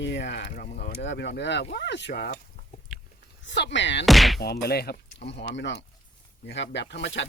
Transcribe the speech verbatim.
เนี่ยน้องมึงเอาเด้อพี่น้องเด้อว้าชับซับแมนหอมไปเลยครับหอมหอมพี่น้องนี่ครับแบบธรรมชาติ